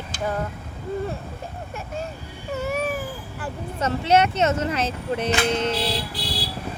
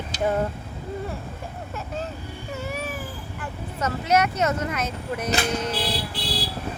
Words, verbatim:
तर संपल्या की अजून आहेत पुढे?